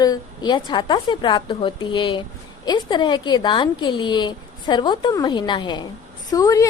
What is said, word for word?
या छाता से प्राप्त होती है। इस तरह के दान के लिए सर्वोत्तम महीना है। सूर्य